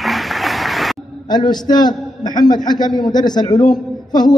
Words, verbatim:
الأستاذ محمد حكمي مدرس العلوم، فهو